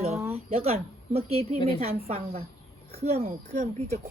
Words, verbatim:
เหรอเดี๋ยวก่อนเมื่อกี้พี่ไม่ทันฟังป่ะเครื่องเครื่องที่จะ